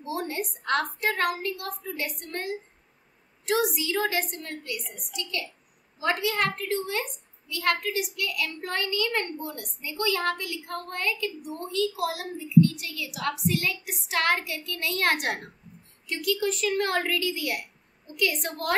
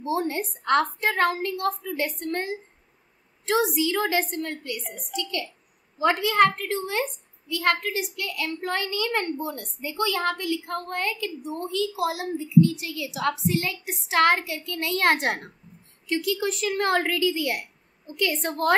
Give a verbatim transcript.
bonus after rounding off to decimal to zero decimal places. ठीक है, what we have to do is we have to display employee name and bonus. देखो यहाँ पे लिखा हुआ है कि दो ही कॉलम दिखनी चाहिए, तो आप सिलेक्ट स्टार करके नहीं आ जाना क्योंकि क्वेश्चन में ऑलरेडी दिया है. Okay, so what